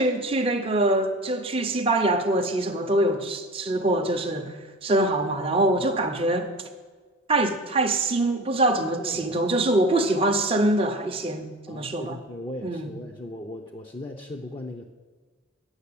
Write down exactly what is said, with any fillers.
去去那个就去西班牙、土耳其什么都有吃吃过，就是生蚝嘛，然后我就感觉太太腥，不知道怎么形容，就是我不喜欢生的海鲜，这么说吧。对，我也是，嗯、我也是，我我我实在吃不惯那个